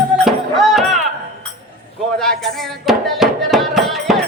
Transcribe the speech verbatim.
గోదా కనే గొడ్డలెత్తరా రాయే